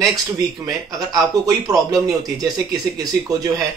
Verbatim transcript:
next week में अगर आपको कोई प्रॉब्लम नहीं होती, जैसे किसी किसी को जो है